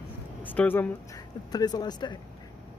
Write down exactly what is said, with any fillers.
Stores on today's the last day.